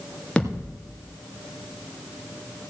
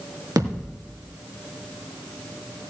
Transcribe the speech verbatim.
(no speech)